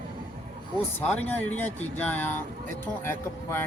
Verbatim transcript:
ਉਹ ਸਾਰੀਆਂ ਜਿਹੜੀਆਂ ਚੀਜ਼ਾਂ ਆ ਇੱਥੋਂ ਇੱਕ ਪੁਆਇੰਟ